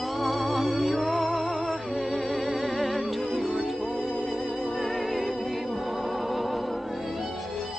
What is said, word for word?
From your head to your toes,